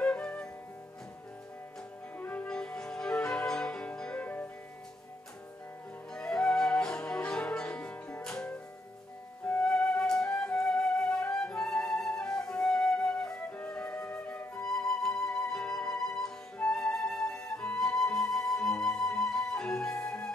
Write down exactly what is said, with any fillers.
(no speech)